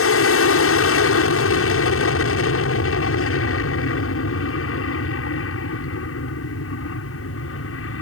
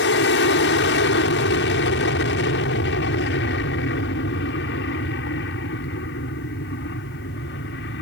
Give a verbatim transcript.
(no speech)